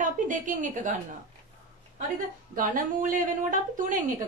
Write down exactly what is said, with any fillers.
අපි දෙකෙන් එක ගන්නවා. හරිද? ඝන මූලය වෙනුවට අපි තුනෙන් එක